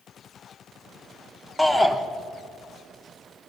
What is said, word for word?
Oh!